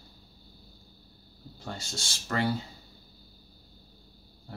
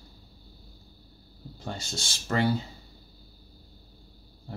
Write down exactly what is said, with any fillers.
Place the spring